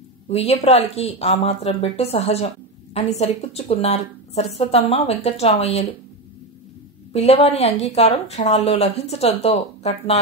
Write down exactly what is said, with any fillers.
వియ్యప్రాలికి ఆ మాత్రం బెట్టు సహజం అని సరిపుచ్చుకున్నారు సరస్వతమ్మ వెంకట్రామయ్యలు. పిల్లవాని అంగీకారం క్షణాల్లో లభించటంతో కట్నాలు